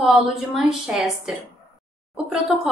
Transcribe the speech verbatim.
Protocolo de Manchester. O protocolo